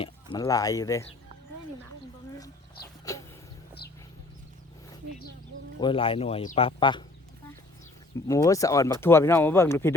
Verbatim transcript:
มันหลายอยู่เด้โอ้ยหลายหน่วยปะปะหมูสะอ่อนบักทั่วพี่น้องมาเบิ่งดูพี่